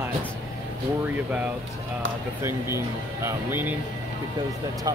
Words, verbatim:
Worry about uh, the thing being uh, leaning, because the top